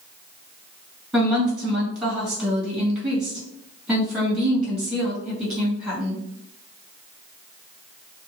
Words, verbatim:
From month to month the hostility increased, and from being concealed it became patent.